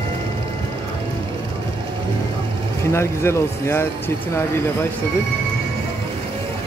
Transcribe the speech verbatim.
Final güzel olsun ya. Çetin abiyle başladık.